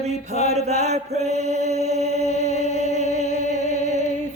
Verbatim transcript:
Every part of our praise.